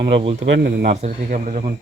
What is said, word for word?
আমরা বলতে পারি না যে নার্সারি থেকে আমরা যখন